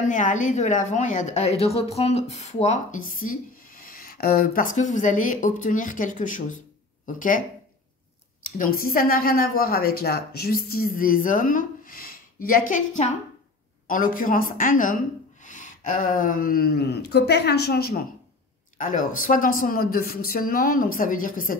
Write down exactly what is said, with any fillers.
à aller de l'avant et, et de reprendre foi ici euh, parce que vous allez obtenir quelque chose. Ok? Donc, si ça n'a rien à voir avec la justice des hommes, il y a quelqu'un, en l'occurrence un homme, euh, qu'opère un changement. Alors, soit dans son mode de fonctionnement, donc ça veut dire que cette